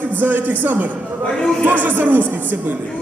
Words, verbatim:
за этих самых, тоже за русских все были.